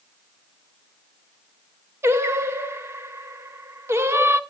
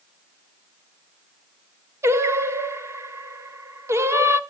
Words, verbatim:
(no speech)